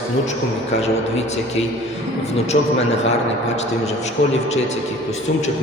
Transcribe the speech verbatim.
внучком і каже: от дивіться, який внучок в мене гарний, бачите, він вже в школі вчиться, який костюмчик